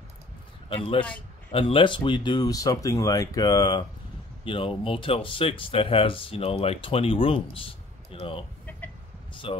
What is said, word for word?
unless right. unless we do something like uh, you know, Motel six that has, you know, like twenty rooms, you know, so.